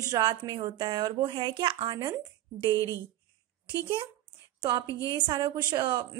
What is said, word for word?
गुजरात में होता है, और वो है क्या, आनंद डेयरी। ठीक है, तो आप ये सारा कुछ